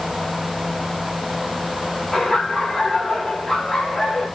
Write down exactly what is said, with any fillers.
(no speech)